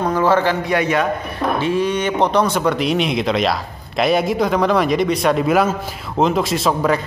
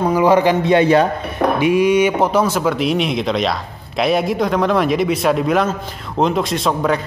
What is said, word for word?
mengeluarkan biaya dipotong seperti ini gitu loh ya. Kayak gitu teman-teman. Jadi bisa dibilang untuk si shock break